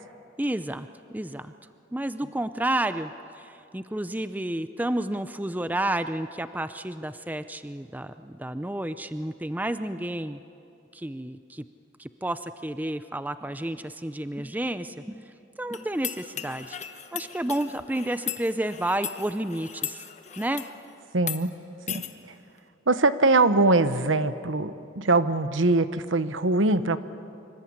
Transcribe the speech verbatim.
Exato, exato. Mas do contrário, inclusive estamos num fuso horário em que a partir das sete da, da noite não tem mais ninguém que, que, que possa querer falar com a gente assim de emergência, então não tem necessidade. Acho que é bom aprender a se preservar e pôr limites, né? Sim, sim. Você tem algum exemplo de algum dia que foi ruim para